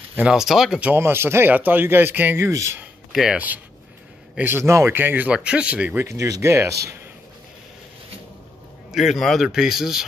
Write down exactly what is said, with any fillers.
And I was talking to him. I said, hey, I thought you guys can't use gas. He says, no, we can't use electricity. We can use gas. Here's my other pieces.